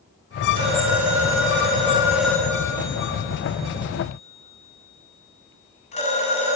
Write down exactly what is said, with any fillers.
(no speech)